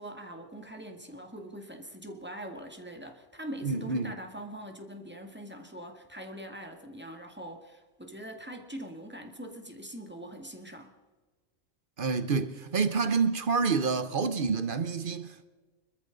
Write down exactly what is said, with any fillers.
哎呀，我公开恋情了，会不会粉丝就不爱我了之类的。他每次都是大大方方的就跟别人分享说他又恋爱了怎么样。然后我觉得他这种勇敢做自己的性格我很欣赏。哎，对，哎，他跟圈儿里的好几个男明星